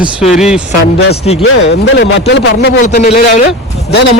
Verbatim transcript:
It's very fantastic അല്ലേ? എന്തായാലും മറ്റേ പറഞ്ഞ പോലെ തന്നെ അല്ലേ രാവിലെ? ഇതാ നമ്മൾ